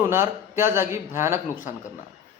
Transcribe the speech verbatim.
होणार, त्या जागी भयानक नुकसान करणार.